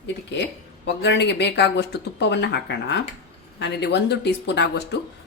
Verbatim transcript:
ಇದಕ್ಕೆ ಒಗ್ಗರಣೆಗೆ ಬೇಕಾಗುವಷ್ಟು ತುಪ್ಪವನ್ನು ಹಾಕೋಣ. ನಾನಿಲ್ಲಿ ಒಂದು ಟೀ ಸ್ಪೂನ್ ಆಗುವಷ್ಟು